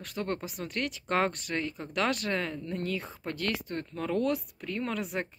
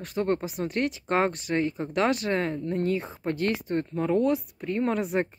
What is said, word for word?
чтобы посмотреть, как же и когда же на них подействует мороз, приморозок